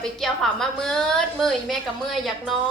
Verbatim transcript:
ไปเกี่ยวข้าวมามืดมือแม่กับมืออยากนอน